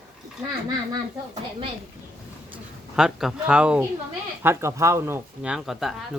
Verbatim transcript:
น่าน่าน่าโชคแท้แม่ผัดกะเพราผัดกะเพรานกย่างก็ตะน